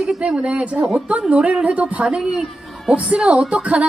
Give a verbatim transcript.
이기 때문에 제가 어떤 노래를 해도 반응이 없으면 어떡하나.